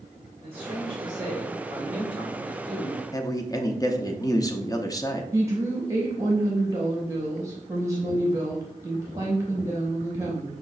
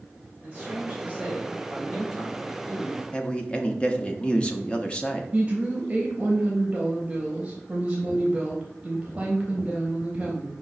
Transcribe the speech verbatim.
It's strange to say, but by noontime it was fully gone. Have we any definite news from the other side? He drew eight one hundred dollar bills from his money belt and planked them down on the counter.